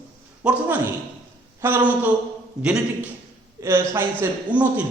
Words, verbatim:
বর্তমানে সাধারণত জেনেটিক সায়েন্সের উন্নতির